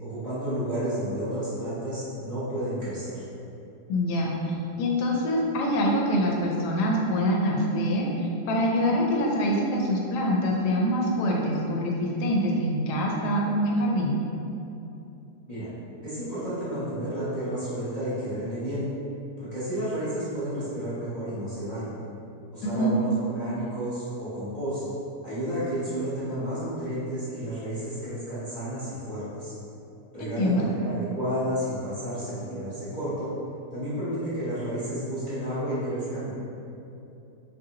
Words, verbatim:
ocupando lugares donde otras plantas no pueden crecer. Ya. Y entonces, ¿hay algo que las personas puedan hacer para ayudar a que las raíces de sus plantas sean más fuertes o resistentes en casa o en el jardín? Mira, es importante mantener la tierra suelta y que drene bien, porque así las raíces pueden respirar mejor y no se dañan. Usar Ujú. abonos orgánicos o compost ayuda a que el suelo tenga más nutrientes y las raíces crezcan sanas y fuertes. Regar de Entiendo. manera adecuada, sin pasarse ni quedarse corto, también permite que las raíces busquen agua y crezcan